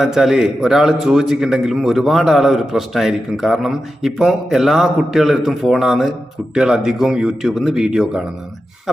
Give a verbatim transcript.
വെച്ചാൽ ഒരാൾ ചോദിച്ചിട്ടുണ്ടെങ്കിലും ഒരുപാട് ആളെ ഒരു പ്രശ്നമായിരിക്കും. കാരണം ഇപ്പോൾ എല്ലാ കുട്ടികളുടെ അടുത്തും ഫോണാണ്, കുട്ടികൾ അധികവും യൂട്യൂബിൽ നിന്ന് വീഡിയോ കാണുന്നതാണ്.